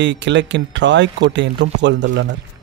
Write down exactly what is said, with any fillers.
கிழக்கின் ட்ராய் கோட்டை என்றும் புகழ்ந்துள்ளனர்.